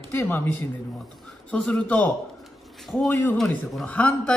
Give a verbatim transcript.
で、まあ、ミシンで縫おうと。そうすると、こういうふうにして、この反対